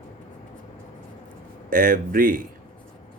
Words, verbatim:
every